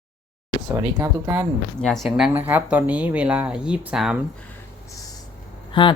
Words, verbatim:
สวัสดีครับทุกท่านอย่าเสียงดังนะครับตอนนี้เวลายี่สิบสาม